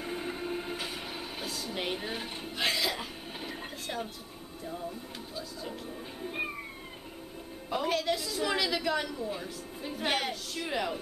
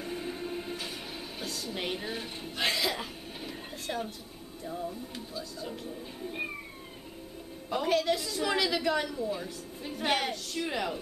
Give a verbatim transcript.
A Snyder. That sounds dumb, but okay. Okay, this is one of the gun wars. Yeah, shootout.